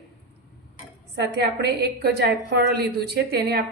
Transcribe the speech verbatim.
સાથે આપણે એક જાયફળ લીધું છે, તેને